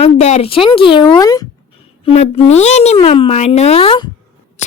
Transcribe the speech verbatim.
मग दर्शन घेऊन मग मी आणि मम्मानं